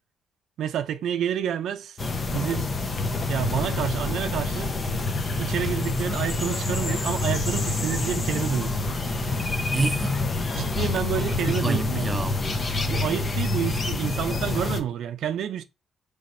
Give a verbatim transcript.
Mesela tekneye gelir gelmez bizi, yani bana karşı, anneme karşı içeri girdiklerini ayaklarını çıkarın dedim ama ayakları pislenir diye bir kelime duydum. Ciddi ben böyle kelime duydum. Ayıp ya. Bu ayıp değil, bu insanlıktan görmem olur yani. Kendine bir